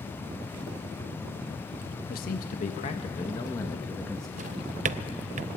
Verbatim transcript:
There seems to be practically no limit to the